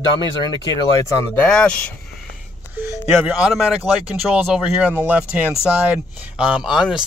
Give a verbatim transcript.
Dummies or indicator lights on the dash. You have your automatic light controls over here on the left-hand side. Um, on this